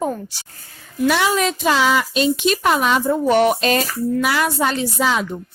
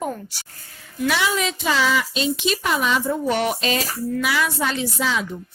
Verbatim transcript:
ponte. Na letra A, em que palavra o O é nasalizado?